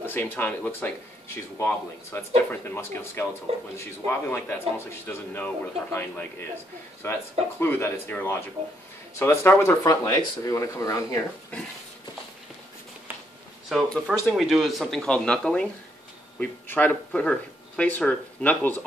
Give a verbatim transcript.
At the same time, it looks like she's wobbling, so that's different than musculoskeletal. When she's wobbling like that, it's almost like she doesn't know where her hind leg is. So that's a clue that it's neurological. So let's start with her front legs. So if you want to come around here. So the first thing we do is something called knuckling. We try to put her, place her knuckles